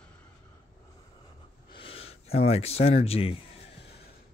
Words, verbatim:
Kind of like Synergy.